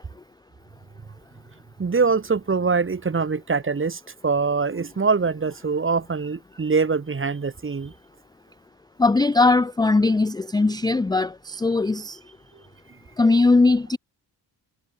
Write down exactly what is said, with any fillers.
They also provide economic catalyst for small vendors who often labor behind the scenes. Public art funding is essential, but so is community